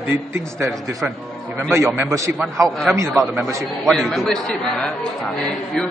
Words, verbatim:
They think that is different. Remember your membership one? How? Uh, tell me about the membership. What yeah, do you do? Membership, uh, uh, you